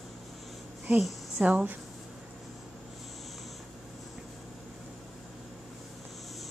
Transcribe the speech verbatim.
Hey, Sylve.